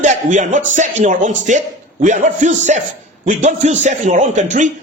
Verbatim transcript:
that we are not safe in our own state. We are not feel safe. We don't feel safe in our own country.